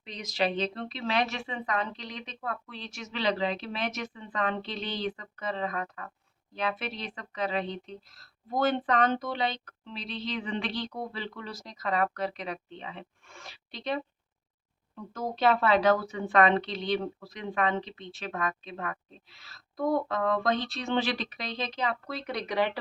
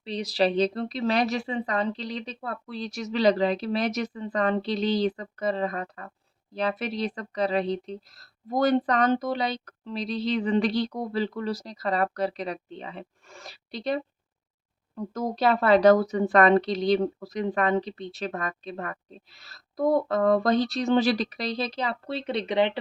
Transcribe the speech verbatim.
Space चाहिए, क्योंकि मैं जिस इंसान के लिए, देखो आपको ये चीज़ भी लग रहा है कि मैं जिस इंसान के लिए ये सब कर रहा था या फिर ये सब कर रही थी, वो इंसान तो लाइक मेरी ही ज़िंदगी को बिल्कुल उसने ख़राब करके रख दिया है, ठीक है। तो क्या फ़ायदा उस इंसान के लिए, उस इंसान के पीछे भाग के भाग के। तो वही चीज़ मुझे दिख रही है कि आपको एक रिग्रेट